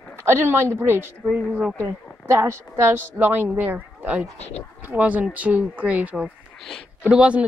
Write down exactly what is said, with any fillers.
I didn't mind the bridge. The bridge was okay. That that line there, I wasn't too great of, but it wasn't